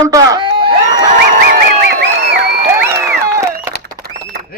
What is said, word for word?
ఉంటా